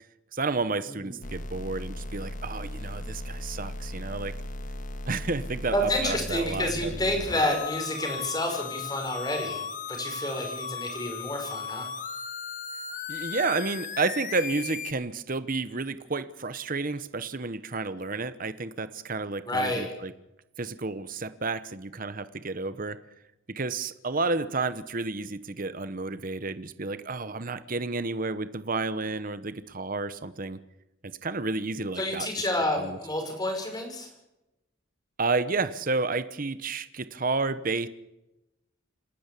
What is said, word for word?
'Cause I don't want my students to get bored and just be like, "Oh, you know, this guy sucks," you know, like, I think that That's interesting a lot. because you'd think that music in itself would be fun already, but you feel like you need to make it even more fun, huh? Y yeah, I mean, I think that music can still be really quite frustrating, especially when you're trying to learn it. I think that's kinda like one of those, Right. like, physical setbacks that you kinda have to get over, because a lot of the times it's really easy to get unmotivated and just be like, "Oh, I'm not getting anywhere with the violin or the guitar or something." It's kinda really easy to, So like, you doubt teach, yourself uh, almost. multiple instruments? Uh, yeah, so I teach guitar, bass